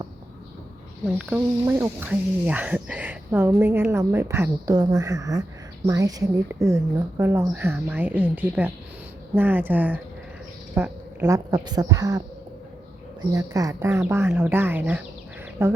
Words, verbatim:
มันก็ไม่โอเคอ่ะเราไม่งั้นเราไม่ผันตัวมาหาไม้ชนิดอื่นเนาะก็ลองหาไม้อื่นที่แบบน่าจะรับกับสภาพบรรยากาศหน้าบ้านเราได้นะ